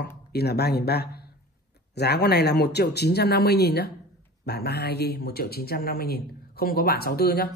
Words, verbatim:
pin là ba nghìn ba trăm. Giá con này là một triệu chín trăm năm mươi nghìn nhá. Bản ba mươi hai gi ga bai một triệu chín trăm năm mươi nghìn. Không có bản sáu mươi tư nhá.